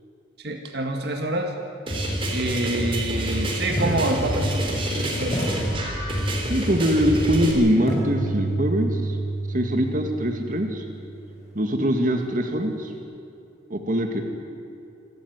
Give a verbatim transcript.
Sí, tenemos tres horas. Y sí, como... Sí, sobre el martes y el jueves, seis horitas, tres y tres. Los otros días, tres horas. O ponle que